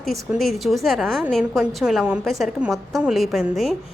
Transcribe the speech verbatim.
తీసుకుంది. ఇది చూసారా, నేను కొంచెం ఇలా వంపేసరికి మొత్తం ఉలిగిపోయింది.